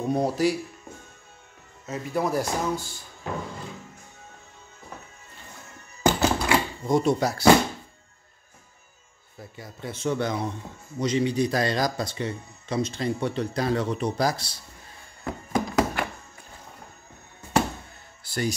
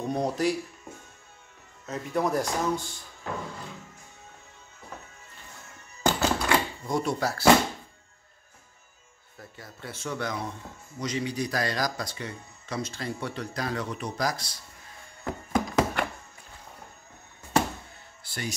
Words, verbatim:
pour monter un bidon d'essence Rotopax. Fait qu'après ça, ben on, moi j'ai mis des tie wraps parce que comme je traîne pas tout le temps le Rotopax, c'est ici.